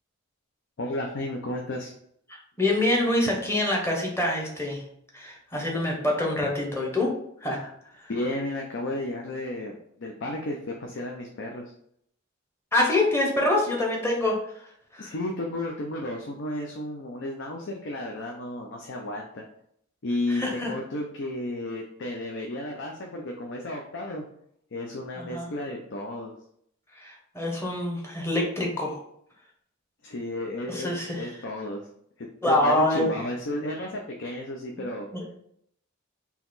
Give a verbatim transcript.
Hola Jaime, ¿cómo estás? Bien, bien, Luis, aquí en la casita, este, haciéndome pata un ratito. ¿Y tú? Ja. Bien, mira, acabo de llegar de, del parque, fui a pasear a mis perros. Ah, sí, ¿tienes perros? Yo también tengo. Sí, tengo, tengo dos. Uno es un, un schnauzer que la verdad no, no se aguanta. Y tengo otro que te debería de raza porque como es adoptado, es una Ajá. mezcla de todos. Es un eléctrico. Sí, es, Sí, es, sí. es todos. Es, es es un Ay, chihuahua, es, es raza pequeña, eso sí, pero